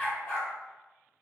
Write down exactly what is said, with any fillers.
(no speech)